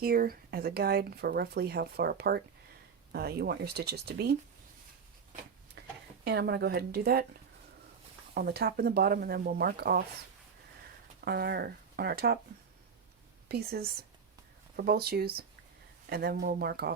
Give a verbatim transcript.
here as a guide for roughly how far apart uh, you want your stitches to be. And I'm going to go ahead and do that on the top and the bottom, and then we'll mark off on our on our top pieces for both shoes, and then we'll mark off